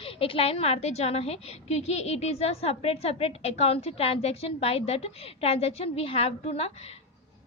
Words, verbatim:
एक लाइन मारते जाना है, क्योंकि it is a separate separate account से transaction, by that transaction we have to ना